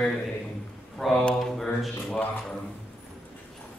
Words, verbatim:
where they can crawl, lurch, and walk from.